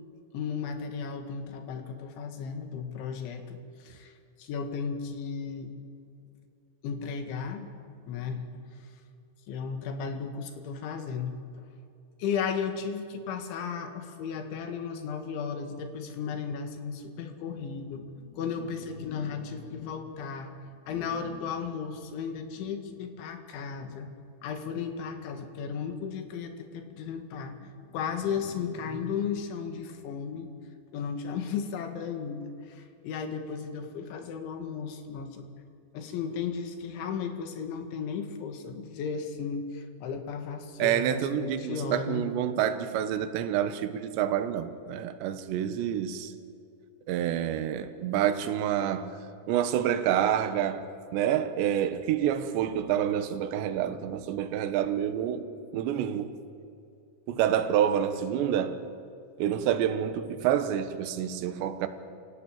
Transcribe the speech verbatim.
um material de um trabalho que eu estou fazendo, de um projeto, que eu tenho que entregar, né? Que é um trabalho do curso que eu estou fazendo. E aí eu tive que passar, fui até ali umas nove horas, e depois fui merendar assim, super corrido. Quando eu pensei que não, já tive que voltar. Aí na hora do almoço, eu ainda tinha que limpar a casa. Aí fui limpar a casa, porque era o único dia que eu ia ter tempo de limpar. Quase assim, caindo no chão de fome, eu não tinha almoçado ainda. E aí depois ainda fui fazer o almoço, nossa. Assim, tem dias que realmente você não tem nem força de dizer assim, olha para a vassoura. É, não é todo dia que você está com vontade de fazer determinados tipos de trabalho, não. Né? Às vezes é, bate uma, uma sobrecarga, né? É, que dia foi que eu estava meio sobrecarregado? Eu estava sobrecarregado meio no, no domingo. Por causa da prova na segunda, eu não sabia muito o que fazer. Tipo assim, se eu focar